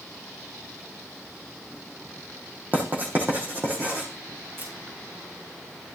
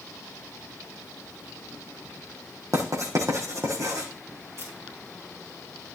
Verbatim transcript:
(no speech)